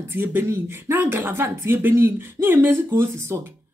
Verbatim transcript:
tie benin na galavan tie benin na emezi ka o si so gị